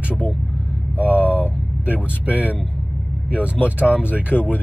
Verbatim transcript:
Uh, they would spend, you know, as much time as they could with